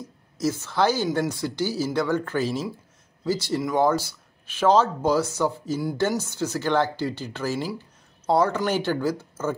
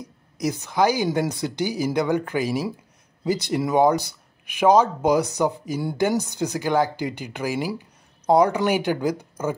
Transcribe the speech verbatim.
is high-intensity interval training, which involves short bursts of intense physical activity training alternated with